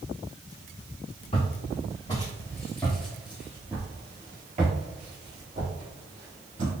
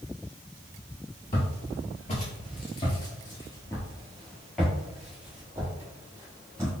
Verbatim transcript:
(no speech)